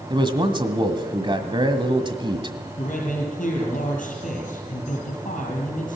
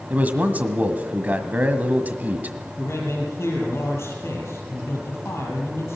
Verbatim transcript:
There was once a wolf who got very little to eat. He ran into a large space and took fire and